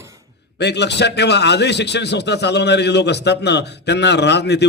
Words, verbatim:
एक लक्षात ठेवा, आजही शिक्षण संस्था चालवणारे जे लोक असतात ना, त्यांना राजनीती